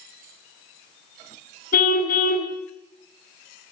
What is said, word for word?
(no speech)